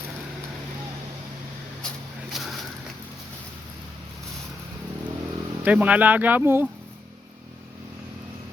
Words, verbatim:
Ito yung mga alaga mo.